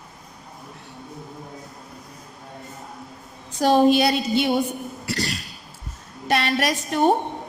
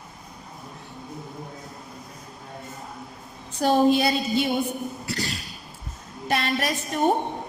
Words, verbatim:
So here it gives tan raised to